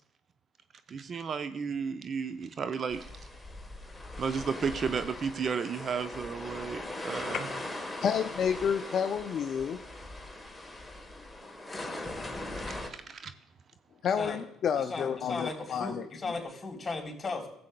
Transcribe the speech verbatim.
You seem like you you probably like not just the picture that the P T R that you have. So like, uh... Hi niggers, how are you? How are you guys doing on this? You sound like a fruit trying to be tough.